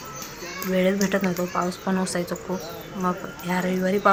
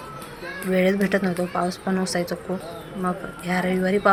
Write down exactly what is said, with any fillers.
वेळेत भेटत नव्हतो, पाऊस पण असायचा खूप. मग ह्या रविवारी पाऊस